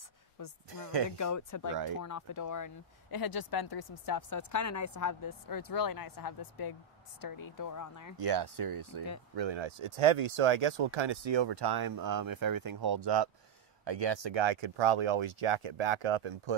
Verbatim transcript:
was the goats had like right. torn off the door, and it had just been through some stuff. So it's kind of nice to have this, or it's really nice to have this big sturdy door on there. Yeah, seriously, okay. Really nice. It's heavy, so I guess we'll kind of see over time um, if everything holds up. I guess a guy could probably always jack it back up and put